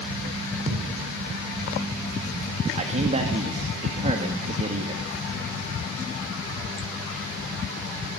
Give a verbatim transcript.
I came back east, determined to get even.